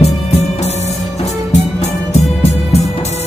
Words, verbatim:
(no speech)